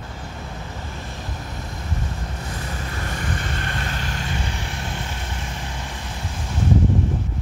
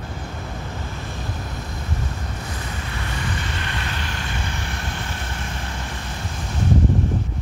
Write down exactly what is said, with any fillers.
(no speech)